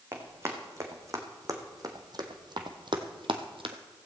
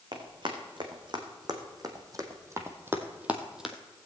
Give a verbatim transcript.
(no speech)